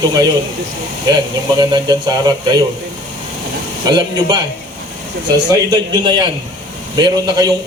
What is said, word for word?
Ito ngayon, yan, yung mga nandyan sa harap kayo. Alam nyo ba, sa, sa edad nyo na yan, meron na kayong